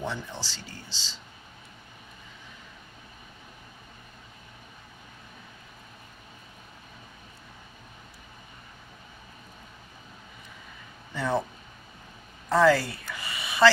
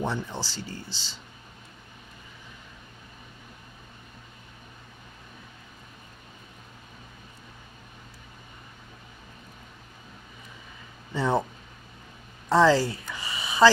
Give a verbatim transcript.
one L C Ds. Now, I